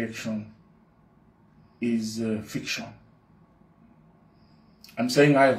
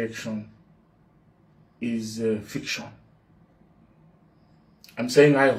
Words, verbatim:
Action is uh, fiction. I'm saying I